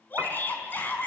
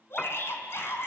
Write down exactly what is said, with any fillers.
(no speech)